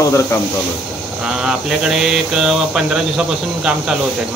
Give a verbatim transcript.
काम चालू आहे आपल्याकडे एक पंधरा दिवसापासून काम चालू होतं.